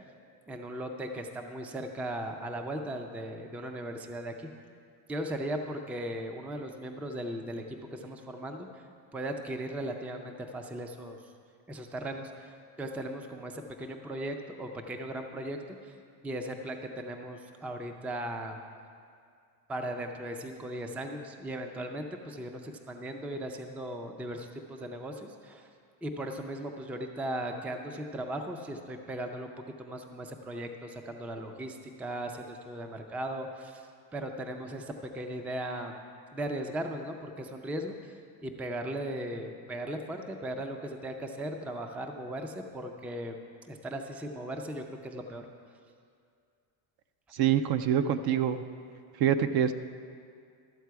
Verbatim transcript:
en un lote que está muy cerca a la vuelta de, de una universidad de aquí. Y eso sería porque uno de los miembros del, del equipo que estamos formando puede adquirir relativamente fácil esos, esos terrenos. Entonces tenemos como ese pequeño proyecto o pequeño gran proyecto, y ese plan que tenemos ahorita para dentro de cinco o diez años, y eventualmente pues seguirnos expandiendo, ir haciendo diversos tipos de negocios. Y por eso mismo pues yo ahorita que ando sin trabajo sí estoy pegándolo un poquito más como ese proyecto, sacando la logística, haciendo estudio de mercado, pero tenemos esta pequeña idea de arriesgarnos, ¿no? Porque es un riesgo, y pegarle, pegarle fuerte, pegarle a lo que se tenga que hacer, trabajar, moverse, porque estar así sin moverse yo creo que es lo peor. Sí, coincido contigo. Fíjate que es,